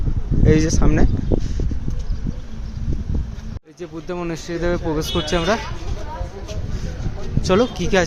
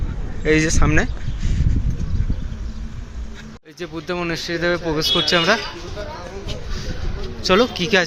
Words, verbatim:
এই যে সামনে এই যে বুদ্ধ মনস্ট্রিতে প্রবেশ করছি আমরা। চলো কি কি